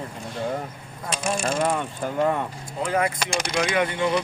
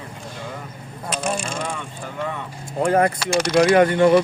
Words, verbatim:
سلام سلام آقای عکس یادگاری از این آقا